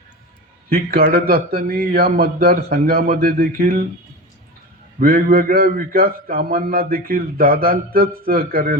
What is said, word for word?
ही काढत असताना या मतदारसंघामध्ये देखील वेगवेगळ्या विकास कामांना देखील दादांचंच सहकार्य